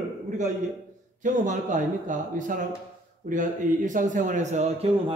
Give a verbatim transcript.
우리가 이게 경험할 거 아닙니까? 이 사람, 우리가 이 일상생활에서 경험할